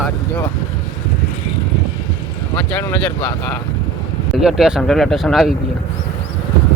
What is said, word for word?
જો મચાણું નજર પાક. જો સ્ટેશન રેલવે સ્ટેશન આવી ગયું.